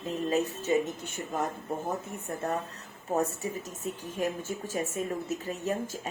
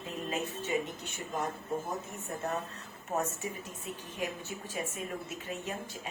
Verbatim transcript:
अपनी life journey की शुरुआत बहुत ही ज़्यादा पॉजिटिविटी से की है। मुझे कुछ ऐसे लोग दिख रहे हैं, यंग